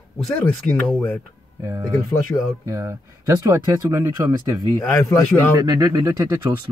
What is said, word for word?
Use-risking now wethu. Yeah. They can flush you out. Yeah. Just to attest to Mister V. I flush you out.